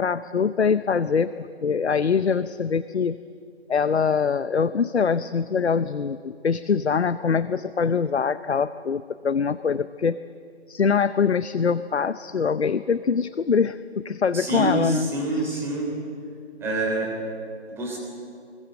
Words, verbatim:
a fruta e fazer, porque aí já você vê que ela, eu não sei, eu acho muito legal de pesquisar, né, como é que você pode usar aquela fruta para alguma coisa, porque se não é comestível fácil, alguém teve que descobrir o que fazer com ela, Sim, né? sim, sim. É, você